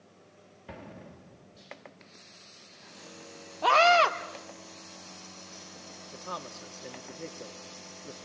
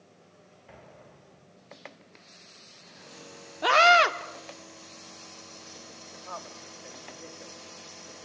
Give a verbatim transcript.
Ah! The Thomases in particular.